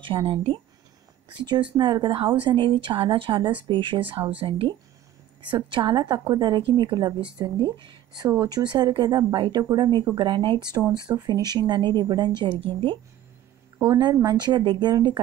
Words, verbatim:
వచ్చానండి. సో చూస్తున్నారు కదా, హౌస్ అనేది చాలా చాలా స్పేషియస్ హౌస్ అండి. సో చాలా తక్కువ ధరకి మీకు లభిస్తుంది. సో చూసారు కదా, బయట కూడా మీకు గ్రానైట్ స్టోన్స్తో ఫినిషింగ్ అనేది ఇవ్వడం జరిగింది. ఓనర్ మంచిగా దగ్గరుండి